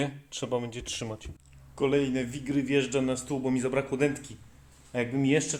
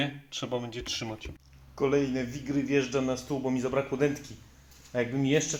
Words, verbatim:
trzeba będzie trzymać. Kolejne wigry wjeżdża na stół, bo mi zabrakło dętki. A jakby mi jeszcze